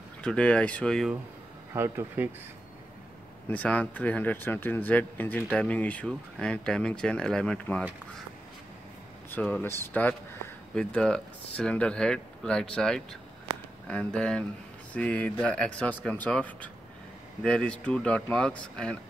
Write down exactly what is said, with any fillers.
Today I show you how to fix Nissan three seventeen Z engine timing issue and timing chain alignment marks. So let's start with the cylinder head right side, and then see the exhaust camshaft. There is two dot marks and